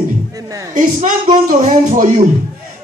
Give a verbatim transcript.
Amen. It's not going to end for you.